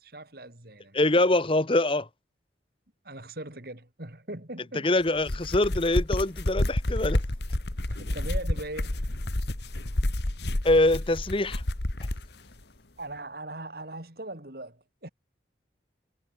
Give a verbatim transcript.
مش عارف لا ازاي يعني. اجابه خاطئه. انا خسرت كده. انت كده خسرت لان انت قلت ثلاث احتمالات. طب هي هتبقى ايه؟ آه، تسريح. انا انا انا هشتمك دلوقتي.